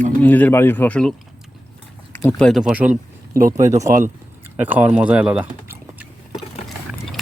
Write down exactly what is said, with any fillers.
নিজের বাড়ির ফসল, উৎপাদিত ফসল বা উৎপাদিত ফল খাওয়ার মজাই আলাদা।